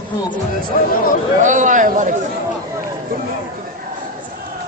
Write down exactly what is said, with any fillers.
الله يبارك.